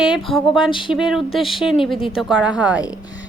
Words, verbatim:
ভগবান শিবের উদ্দেশ্যে নিবেদিত করা হয়।